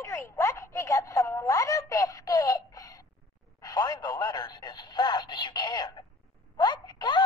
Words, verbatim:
hungry. Let's dig up some letter biscuits. Find the letters as fast as you can. Let's go.